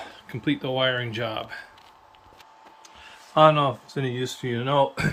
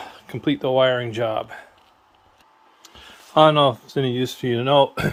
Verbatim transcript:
complete the wiring job. I don't know if it's any use for you to know,